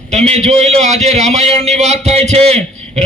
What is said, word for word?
તમે જોઈ લો, આજે રામાયણની વાત થાય છે,